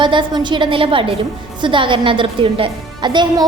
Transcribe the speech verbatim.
ദാസ് മുൻഷിയുടെ നിലപാടിലും സുധാകരന് അതൃപ്തിയുണ്ട്. അദ്ദേഹം